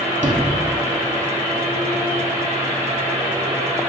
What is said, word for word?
(no speech)